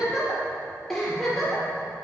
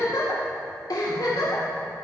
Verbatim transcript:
(no speech)